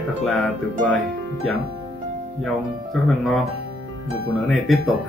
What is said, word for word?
thật là tuyệt vời, hấp dẫn, dâu rất là ngon. Người phụ nữ này tiếp tục